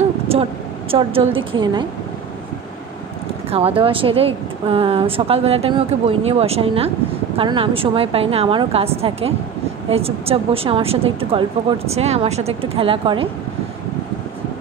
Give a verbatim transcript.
চট চট জলদি খেয়ে নেয়। খাওয়া দাওয়া সেরে সকালবেলাটা আমি ওকে বই নিয়ে বসাই না, কারণ আমি সময় পাই না, আমারও কাজ থাকে। এই চুপচাপ বসে আমার সাথে একটু গল্প করছে, আমার সাথে একটু খেলা করে।